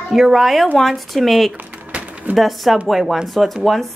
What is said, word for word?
Uriah wants to make the Subway one, so it's one